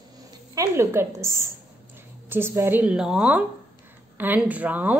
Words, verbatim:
And look at this. It is very long and round.